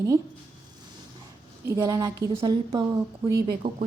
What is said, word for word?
ಇದೇಲ್ಲ ಹಾಕಿದ್ದು ಸ್ವಲ್ಪ ಕುದಿಬೇಕು.